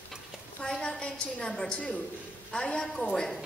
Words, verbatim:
Final entry number two, Aya Cohen.